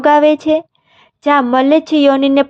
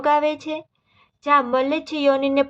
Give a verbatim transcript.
આવે છે, જ્યાં મલેચ્છ યોનિને